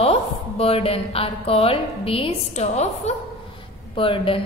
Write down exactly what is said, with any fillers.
of burden are called beast of burden.